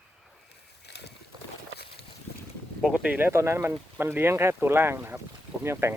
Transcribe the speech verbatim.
ปกติแล้วตอนนั้นมันมันเลี้ยงแค่ตัวล่างนะครับผมยังแต่ง